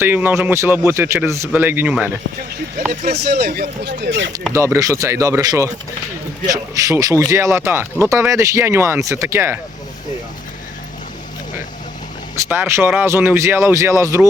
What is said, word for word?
ти вона вже мусила бути через Великдень у мене. Я не приселив, я пустив. Добре, що цей, добре, що, що, що взяла так. Ну та видиш, є нюанси, таке. З першого разу не взяла, взяла з другого.